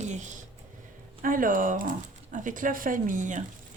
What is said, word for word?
Alors, avec la famille,